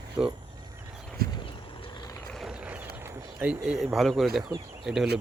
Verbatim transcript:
তো এই ভালো করে দেখুন, এটা হলো